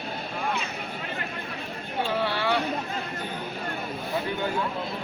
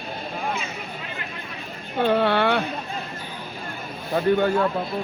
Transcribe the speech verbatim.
Tadi banyak apa?